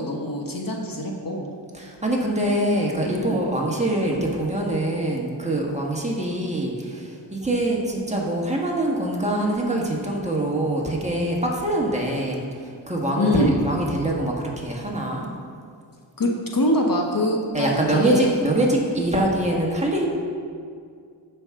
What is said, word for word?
너무 진상짓을 했고. 아니 근데 그러니까 일본 왕실 이렇게 보면은 그 왕실이 이게 진짜 뭐 할 만한 건가 하는 생각이 들 정도로 되게 빡세는데 그 왕을 될, 음. 왕이 되려고 막 그렇게 하나? 그 그런가 봐. 그 약간 명예직 명예직이라기에는 할 일